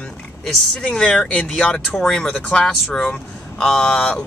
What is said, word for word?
is sitting there in the auditorium or the classroom uh,